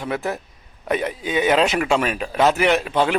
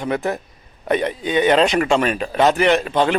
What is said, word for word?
സമയത്ത് റേഷൻ കിട്ടാൻ വേണ്ടിയിട്ട് രാത്രി പകൽ